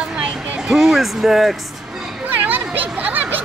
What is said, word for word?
Oh my goodness. Who is next?